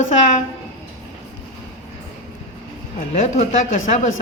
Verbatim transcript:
कसा हलत होता कसा बसा